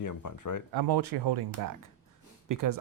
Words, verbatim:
Punch, right? I'm actually holding back because